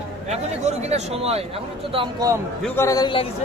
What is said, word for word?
এখনই গরু কেনার সময়, এখন তো দাম কম, ভিউ কারাগারি লাগিয়েছে।